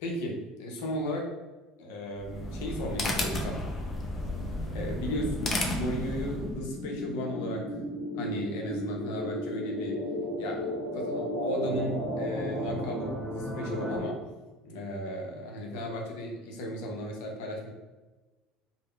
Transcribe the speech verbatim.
Peki, eee, son olarak, emm, şeyi sormak istiyorum sana. Eee, biliyorsun Mourinho'yu The Special One olarak, hani, en azından Fenerbahçe öyle bir ya, zaten o o adamın, eee, lakabı The Special One ama, eee, hani, Fenerbahçe'de Instagram hesabından vesaire paylaşmış